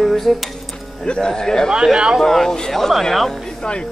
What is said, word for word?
Music. And I have come on now. Come on now.